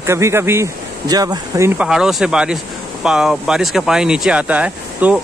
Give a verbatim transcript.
कभी कभी जब इन पहाड़ों से बारिश बारिश का पानी नीचे आता है तो